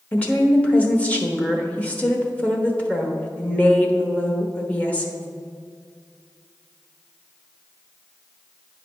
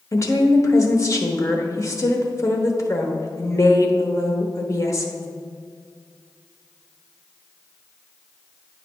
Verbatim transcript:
Entering the presence chamber, he stood at the foot of the throne and made a low obeisance.